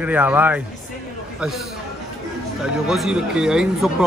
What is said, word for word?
Quería, bye. Ay, yo consigo que hay un sopro.